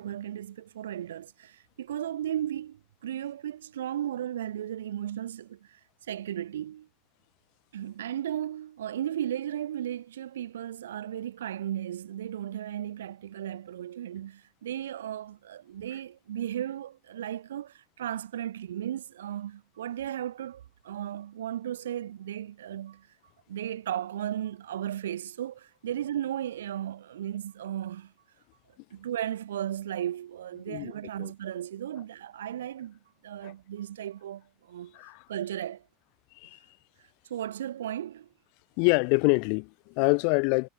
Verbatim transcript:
work and respect for elders. Because of them, we grew up with strong moral values and emotional se- security. And uh, uh, in the village, right, village uh, peoples are very kindness. They don't have any practical approach, and they uh, they behave like uh, transparently. Means uh, what they have to uh, want to say, they uh, they talk on our face. So there is no uh, means. Uh, true and false life, uh, they have a transparency, so th- I like uh, this type of uh, culture act. So what's your point? Yeah, definitely. Also, I'd like